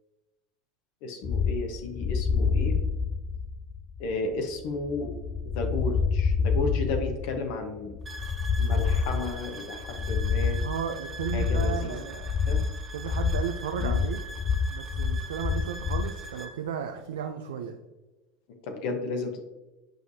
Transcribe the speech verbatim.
اسمه ايه يا سيدي؟ اسمه ايه؟ آه اسمه ذا جورج. ذا جورج ده بيتكلم عن ملحمة إلى حد ما، اه الفيلم حاجة ده لذيذة. كذا حد قال لي اتفرج عليه، بس المشكله ما عنديش وقت خالص، فلو كده احكي لي عنه شويه. انت بجد لازم